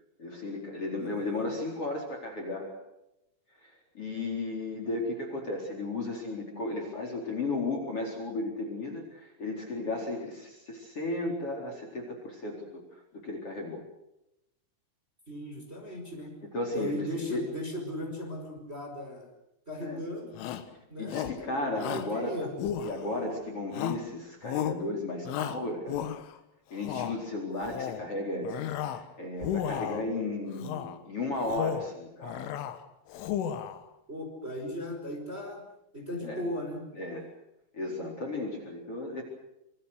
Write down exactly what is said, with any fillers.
Assim, ele, ele demora cinco horas para carregar. E daí o que que acontece? Ele usa assim, ele, ele faz, eu termino o Uber, começa o Uber, ele termina, ele diz que ele gasta entre sessenta a setenta por cento do, do que ele carregou. Sim, justamente, né? Então assim, ele, ele deixa, ele... deixa durante a madrugada carregando. Né? E diz que, cara, agora, e agora diz que vão vir esses carregadores mais power, que a gente usa o celular que você carrega é, para carregar em, em uma hora, assim, cara. Opa, aí já aí tá, aí tá de é, boa, né? É, exatamente, cara. Então, é,